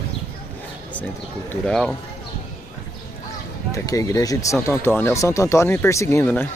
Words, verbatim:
Centro Cultural. Tá aqui a igreja de Santo Antônio. É o Santo Antônio me perseguindo, né?